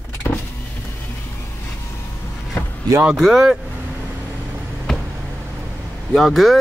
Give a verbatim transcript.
Y'all good? Y'all good?